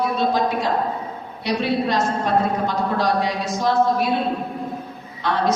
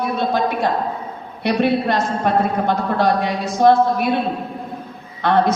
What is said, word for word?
పట్టిక హెబ్రీయులకు రాసిన పత్రిక పదకొండవ అధ్యాయం విశ్వాస వీరులు ఆ